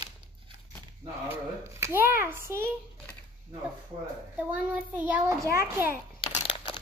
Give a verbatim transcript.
No, really? Yeah, see? No way. The one with the yellow jacket.